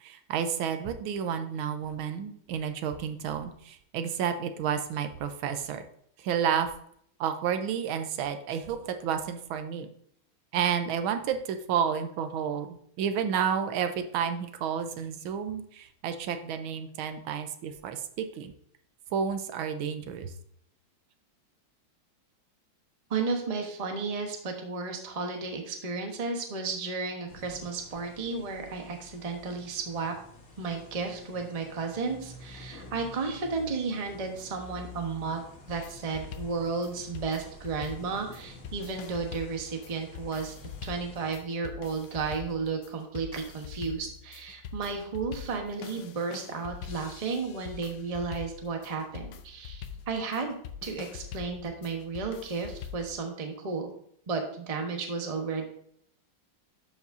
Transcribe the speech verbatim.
I said, "What do you want now, woman?" in a joking tone, except it was my professor. He laughed awkwardly and said, "I hope that wasn't for me." And I wanted to fall into a hole. Even now, every time he calls on Zoom, I check the name ten times before speaking. Phones are dangerous. One of my funniest but worst holiday experiences was during a Christmas party where I accidentally swapped my gift with my cousins. I confidently handed someone a mug that said "World's Best Grandma," even though the recipient was a twenty-five year old guy who looked completely confused. My whole family burst out laughing when they realized what happened. I had to explain that my real gift was something cool, but the damage was already